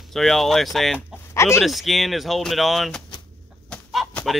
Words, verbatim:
So y'all, like I was saying, a little bit of skin is holding it on, but